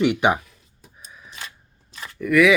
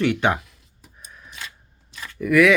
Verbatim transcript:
수 있다. 왜?